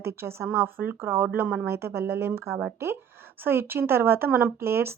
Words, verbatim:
ఇచ్చేసాము. ఆ ఫుల్ క్రౌడ్లో మనమైతే వెళ్ళలేం కాబట్టి సో ఇచ్చిన తర్వాత మనం ప్లేట్స్